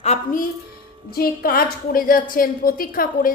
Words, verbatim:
আপনি যে কাজ করে যাচ্ছেন, প্রতীক্ষা করে